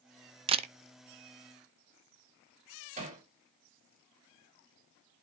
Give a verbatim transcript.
(no speech)